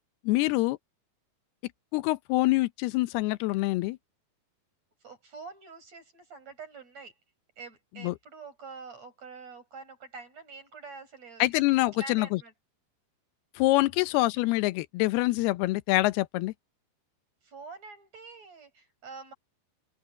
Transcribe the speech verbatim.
మీరు ఎక్కువగా phone use చేసిన సంఘటనలున్నాయండి? ఫో ఫోను యూజ్ చేసిన సంఘటనలున్నాయి. ఎవ్ బ్ ఎప్పుడు ఒక ఒక ఒకానొక టైంలో నేను కూడా అసలు అయితే నేను ఒక ఇట్లానే చిన్న క్వెషన్ అనమాట. ఫోన్‌కి, సోషల్ మీడియాకి డిఫరెన్స్ చెప్పండి. తేడా చెప్పండి. ఫోనంటే ఆహ్, మ